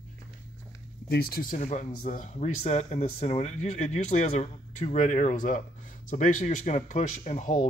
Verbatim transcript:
these two center buttons, the reset and this center one, it, it usually has a, two red arrows up. So basically you're just going to push and hold